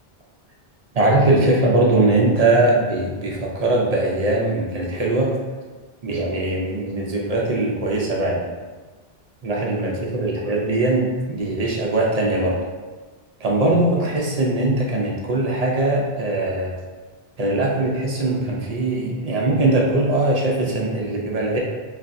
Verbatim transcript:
عارف الفكرة برضو إن أنت بي- بيفكرك بأيام كانت حلوة، يعني من من الذكريات الكويسة بقى. الواحد لما يفتكر الحاجات دي بيعيش أجواء تانية برضو. كان برضو بتحس إن أنت كانت كل حاجة آه كان الأكل بتحس إنه كان فيه، يعني ممكن أنت بتقول أه شايف السن اللي بيبقى